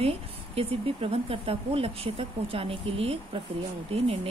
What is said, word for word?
किसी भी प्रबंधकर्ता को लक्ष्य तक पहुंचाने के लिए प्रक्रिया होती है निर्णय